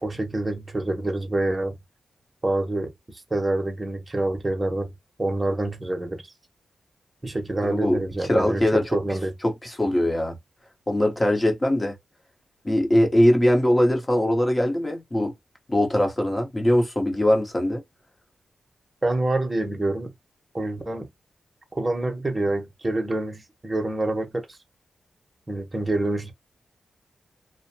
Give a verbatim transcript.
O şekilde çözebiliriz veya bazı sitelerde günlük kiralık evler var. Onlardan çözebiliriz. Bir şekilde Ya bu hallederiz ya. Ben kiralık benim evler çok çok problem pis değil. çok pis oluyor ya. Onları tercih etmem de. Bir A- Airbnb olayları falan oralara geldi mi? Bu doğu taraflarına. Biliyor musun? O bilgi var mı sende? Ben var diye biliyorum. O yüzden kullanılabilir ya. Geri dönüş yorumlara bakarız. Milletin geri dönüş